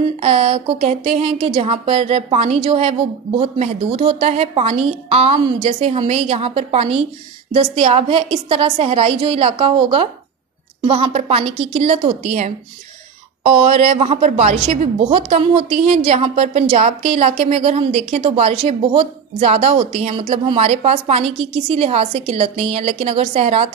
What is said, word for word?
को कहते हैं कि जहाँ पर पानी जो है वो बहुत महदूद होता है। पानी आम, जैसे हमें यहाँ पर पानी दस्तयाब है, इस तरह सहराई जो इलाका होगा वहाँ पर पानी की किल्लत होती है और वहाँ पर बारिशें भी बहुत कम होती हैं। जहाँ पर पंजाब के इलाके में अगर हम देखें तो बारिशें बहुत ज़्यादा होती हैं, मतलब हमारे पास पानी की किसी लिहाज से किल्लत नहीं है। लेकिन अगर सहरा